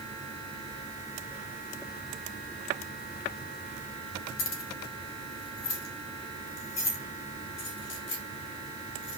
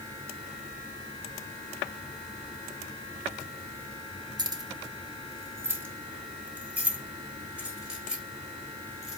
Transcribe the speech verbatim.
(no speech)